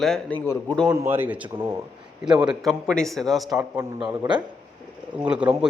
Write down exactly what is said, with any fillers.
இல்லை நீங்கள் ஒரு குடோன் மாதிரி வச்சுக்கணும், இல்லை ஒரு கம்பெனிஸ் எதாவது ஸ்டார்ட் பண்ணணுன்னாலும் கூட உங்களுக்கு ரொம்ப